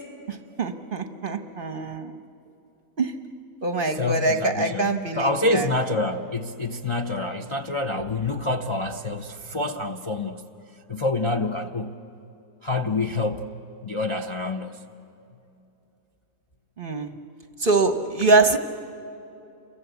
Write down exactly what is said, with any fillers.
Oh my god, I, ca- I Self-preservation. can't So I'll believe say it's that. natural. It's it's natural. It's natural that we look out for ourselves first and foremost before we now look at, oh, how do we help the others around us? So you are